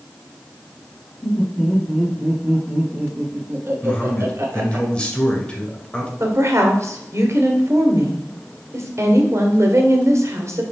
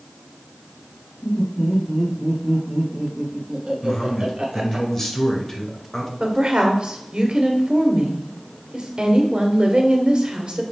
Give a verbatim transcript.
And tell the story too. But perhaps you can inform me, is anyone living in this house at